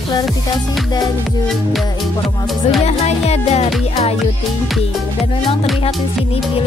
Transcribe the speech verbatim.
klarifikasi dan juga informasi selanjutnya hanya dari Ayu Ting Ting, dan memang terlihat di sini